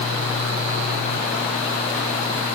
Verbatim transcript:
(no speech)